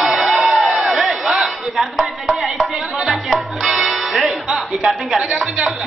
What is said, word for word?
నీకు అర్థమైతే ice cake కూడా నీకు అర్థం కాదు